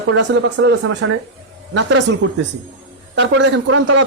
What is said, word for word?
রাসূল পাক সাল্লাল্লাহু আলাইহি ওয়াসাল্লামের শানে নাত রাসূল করতেছি। তারপরে দেখেন কোরআন তালাওয়াত